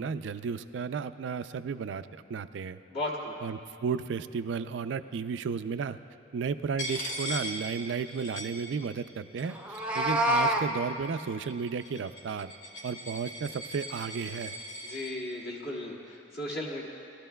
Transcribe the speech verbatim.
ना जल्दी उसका ना अपना असर भी बनाते अपनाते हैं। बहुत खूब। और फूड फेस्टिवल और ना टीवी शोज़ में ना नए पुराने डिश को ना लाइमलाइट में लाने में भी मदद करते हैं। लेकिन आज के दौर में ना सोशल मीडिया की रफ्तार और पहुंच ना सबसे आगे है। जी, बिल्कुल, सोशल मीडिया